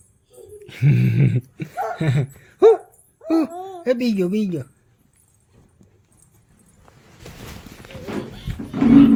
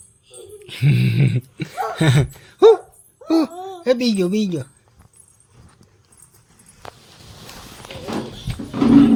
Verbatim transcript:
એ બી ગયો બી ગયો